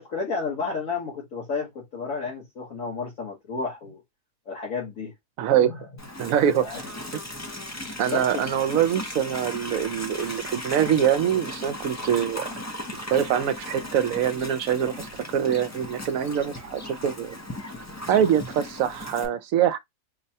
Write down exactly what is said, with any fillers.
مشكلتي عن البحر ان انا لما كنت بصيف كنت بروح العين السخنه ومرسى مطروح و... والحاجات دي. ايوه ايوه. انا انا والله بص، انا ال- ال- اللي في دماغي يعني، بس انا كنت مختلف عنك في الحته اللي هي ان انا مش عايز اروح استقر يعني، لكن عايز اروح اسافر عادي، اتفسح، آه، سياحه